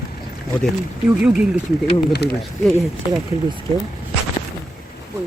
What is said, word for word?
어디요? 여기 여기 읽으시면 돼요. 이거 들고 있어요. 예, 예, 제가 들고 있을게요.